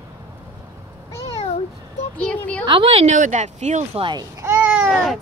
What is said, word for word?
Ew, Do you feel? I want to know what that feels like. Uh,